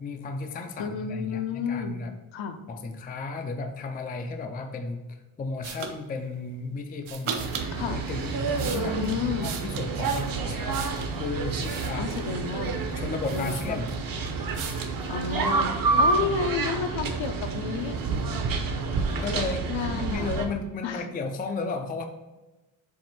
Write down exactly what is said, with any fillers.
มีความคิดสร้างสรอืรค์อะไรเงี้ยในกามรแบบค่ะออกสินค้าหรือแบบทำอะไรให้แบบว่าเป็นโปรโมชั่นเป็นวิธีโปรโมทค่ะให้ถึงแบบอืมมากที่สุดของคืออ่าชนบทอาเซียนอ๋ออ๋อนี่ไงนี่มันทำเกี่ยวกับนี้ก็เลยงานเหรอไม่รู้ว่ามันมันมาเกี่ยวข้องหรือเปล่าเพราะว่า